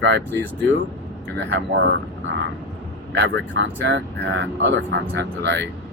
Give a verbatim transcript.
subscribe, please do. I'm gonna have more um, Maverick content and other content that I